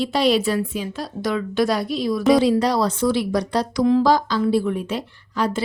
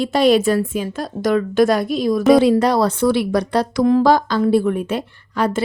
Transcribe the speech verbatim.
Geetha agency ಅಂತ ದೊಡ್ಡದಾಗಿ ಇವ್ರದರಿಂದ ಹೊಸೂರಿಗೆ ಬರ್ತಾ ತುಂಬಾ ಅಂಗಡಿಗಳಿದೆ. ಆದ್ರೆ